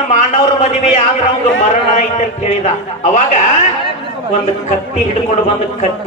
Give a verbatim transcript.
ಮಾನವರ ಮದುವೆ ಆದ್ರೆ ಅವಾಗ ಮರಣ ಆಯ್ತು ಅಂತ ಹೇಳಿದ. ಅವಾಗ ಒಂದು ಕತ್ತಿ ಹಿಡ್ಕೊಂಡು ಬಂದು ಕತ್ತಿ